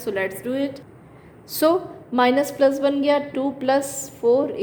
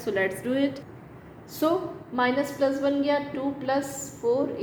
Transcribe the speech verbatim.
So let's do it. So minus plus बन गया two plus four